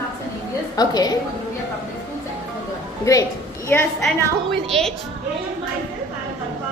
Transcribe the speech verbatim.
Okay. Great. Yes, and uh, who is H?